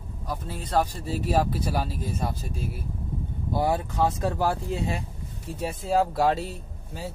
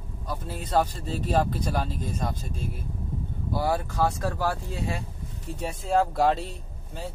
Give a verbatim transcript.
अपने हिसाब से देगी, आपके चलाने के हिसाब से देगी। और खासकर बात यह है कि जैसे आप गाड़ी में